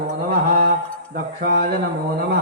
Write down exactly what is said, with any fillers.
नमः दक्षाय नमो नमः।